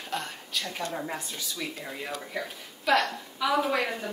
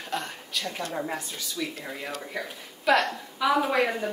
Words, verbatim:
uh, check out our master suite area over here. But on the way to the